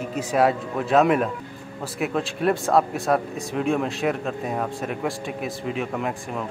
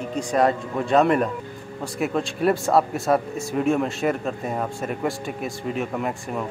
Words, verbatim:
से आज वो जा मिला, उसके कुछ क्लिप्स आपके साथ इस वीडियो में शेयर करते हैं। आपसे रिक्वेस्ट है कि इस वीडियो का मैक्सिमम